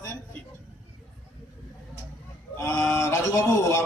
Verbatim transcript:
Raju Babu